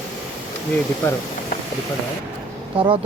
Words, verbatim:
ఇది dipper dipper తర్వాత